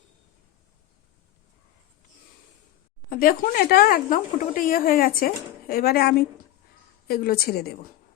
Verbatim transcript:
দেখুন এটা একদম ফুটফুটে ইয়ে হয়ে গেছে। এবারে আমি এগুলো ছেড়ে দেব।